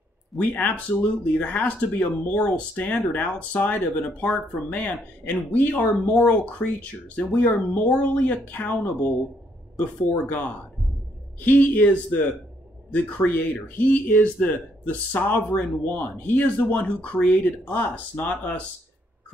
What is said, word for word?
We absolutely, there has to be a moral standard outside of and apart from man. And we are moral creatures, and we are morally accountable before God. He is the, the creator. He is the, the sovereign one. He is the one who created us, not us